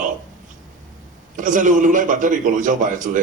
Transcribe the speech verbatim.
ကစံလိုလိုလိုက်မှာတက်ပြီးအကုန်လုံးရောက်ပါတယ်ဆိုတဲ့